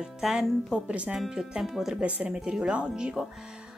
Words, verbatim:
il tempo, per esempio il tempo potrebbe essere meteorologico,